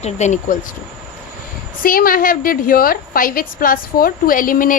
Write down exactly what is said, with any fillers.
greater than equals to. Same I have did here, five x plus four to eliminate